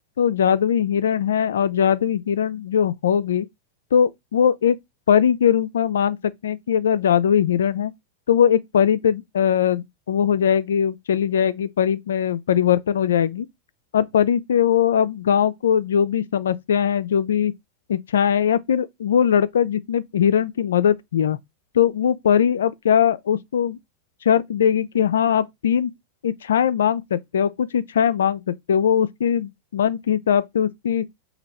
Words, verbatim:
तो जादुई हिरण है, और जादुई हिरण जो होगी तो वो एक परी के रूप में मान सकते हैं कि अगर जादुई हिरण है तो वो एक परी पे अ, वो हो जाएगी, चली जाएगी, परी में परिवर्तन हो जाएगी। और परी से वो अब गांव को जो भी समस्या है, जो भी इच्छा है, या फिर वो लड़का जिसने हिरण की मदद किया, तो वो परी अब क्या उसको शर्त देगी कि हाँ आप तीन इच्छाएं मांग सकते हो, कुछ इच्छाएं मांग सकते हो। वो उसके मन के हिसाब से, उसकी